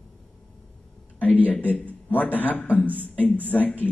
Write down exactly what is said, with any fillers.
Idea death. What happens exactly?